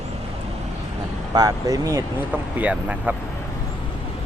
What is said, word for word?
ปากด้วยมีดนี่ต้องเปลี่ยนนะครับ